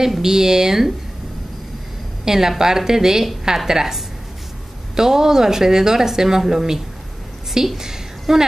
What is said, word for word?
bien en la parte de atrás. Todo alrededor hacemos lo mismo, ¿sí? Una